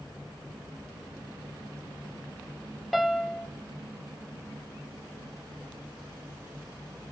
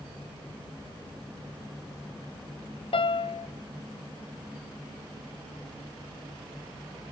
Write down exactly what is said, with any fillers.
(no speech)